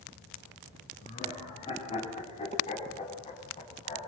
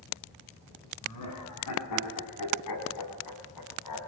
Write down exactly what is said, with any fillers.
(no speech)